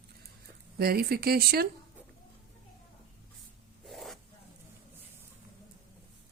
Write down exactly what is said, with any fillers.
Verification.